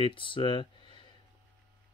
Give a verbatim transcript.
It's uh,